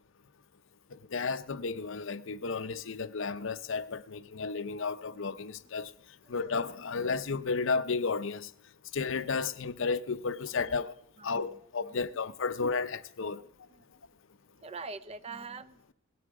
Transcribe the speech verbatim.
That's the big one. Like people only see the glamorous side, but making a living out of vlogging is touch no tough unless you build a big audience. Still, it does encourage people to set up out of their comfort zone and explore. You're right. Like I have